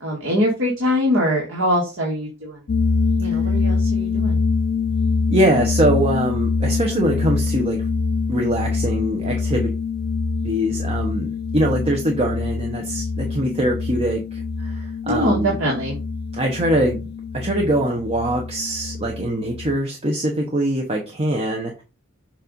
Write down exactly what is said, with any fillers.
um, in your free time, or how else are you doing? You know, what else are you doing? Yeah, so, um, especially when it comes to, like, relaxing activities, um, you know, like, there's the garden, and that's that can be therapeutic. Oh, Um, definitely. I try to I try to go on walks, like, in nature specifically if I can,